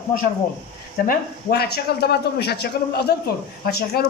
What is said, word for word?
اتناشر فولت، تمام؟ وهتشغل ده برضه مش هتشغله من الادابتور، هتشغله